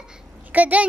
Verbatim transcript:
Когда